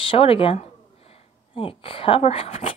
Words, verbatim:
show it again. And you cover it up again.